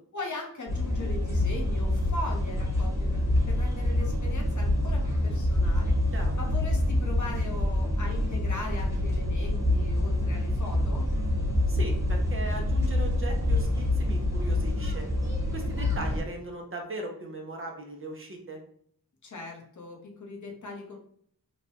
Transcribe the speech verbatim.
Puoi anche aggiungere disegni o fogli ai racconti per, per rendere l'esperienza ancora più personale. Ma Certo. vorresti provare o- a integrare altri elementi oltre alle foto? Sì, perché aggiungere oggetti o schizzi mi incuriosisce. Questi dettagli rendono davvero più memorabili le uscite? Certo, piccoli dettagli